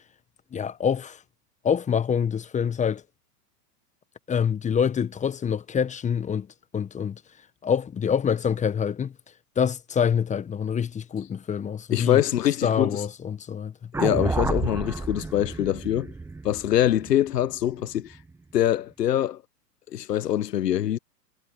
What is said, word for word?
ja, Auf Aufmachung des Films halt, ähm, die Leute trotzdem noch catchen und und und auf die Aufmerksamkeit halten, das zeichnet halt noch 'n richtig guten Film aus, Ich wie weiß 'n richtig Star gutes Wars und so weiter. ja, aber ich weiß auch noch 'n richtig gutes Beispiel dafür, was Realität hat, so passiert. Der der ich weiß auch nicht mehr, wie er hieß